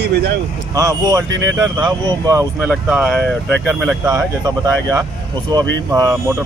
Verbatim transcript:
हाँ वो अल्टरनेटर था, वो उसमें लगता है, ट्रैक्टर में लगता है जैसा बताया गया। उसको अभी मोटर